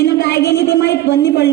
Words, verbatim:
काय गेली ते माहित पण नाही पडलं.